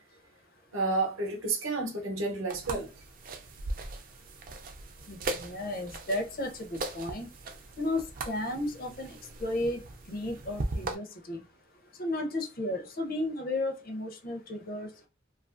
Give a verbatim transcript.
Uh, related to scams, but in general as well. Yes, that's such a good point. You know, scams often exploit greed or curiosity. So, not just fear. So, being aware of emotional triggers